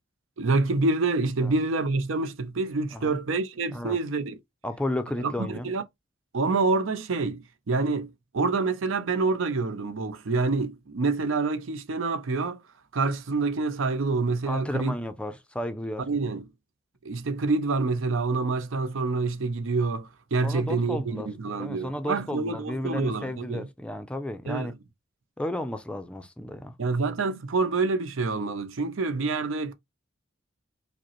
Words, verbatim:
Rocky birde işte Ha. bir ile başlamıştık biz. Üç Aha. dört beş hepsini Evet. izledik. Apollo Creed'le Ama oynuyor. mesela ama orada şey yani orada mesela ben orada gördüm boksu. Yani mesela Rocky işte ne yapıyor? Karşısındakine saygılı o. Mesela Antrenman Creed yapar. Saygı duyar. aynen. İşte Creed var mesela ona maçtan sonra işte gidiyor. Sonra Gerçekten dost iyi oldular. değilim Değil falan mi? diyor. Sonra Ha dost sonra oldular. dost Birbirlerini oluyorlar tabii. sevdiler. Yani tabii. Evet. Yani öyle olması lazım aslında ya. Yani zaten spor böyle bir şey olmalı. Çünkü bir yerde